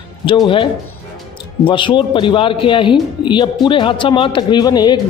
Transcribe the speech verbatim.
जो है वशोर परिवार के आही। यह पूरे हादसा में तकरीबन एक